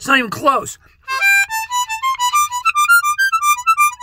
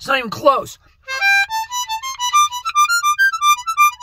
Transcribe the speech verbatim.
It's not even close.